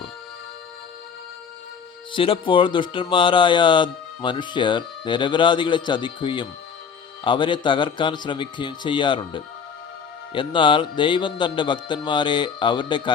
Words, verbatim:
ചിലപ്പോൾ ദുഷ്ടന്മാരായ മനുഷ്യർ നിരപരാധികളെ ചതിക്കുകയും അവരെ തകർക്കാൻ ശ്രമിക്കുകയും ചെയ്യാറുണ്ട്. എന്നാൽ ദൈവം തൻ്റെ ഭക്തന്മാരെ അവരുടെ